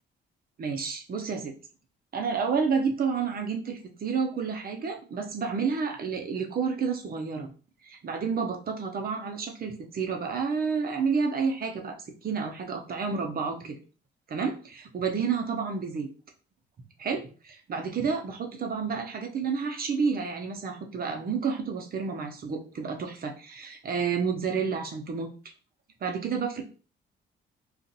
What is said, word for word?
ماشي، بُصّي يا ستي، أنا الأول باجيب طبعًا عجينة الفطيرة وكل حاجة، بس باعملها ل لكِوَر كده صغيّرة، بعدين بابطّطها طبعًا على شكل الفطيرة بقى، اعمليها بأي حاجة بقى بسكينة أو حاجة، قطّعيها مربعات كده، تمام، وبادهنها طبعًا بزيت، حلو، بعد كده باحط طبعًا بقى الحاجات اللي أنا هاحشي بيها، يعني مثلًا أحط بقى ممكن أحط بسطرمة مع السجق تبقى تحفة، آآ موتزاريلا عشان تمُط، بعد كده بافرد